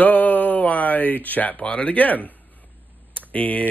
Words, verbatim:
So I chatbotted again, and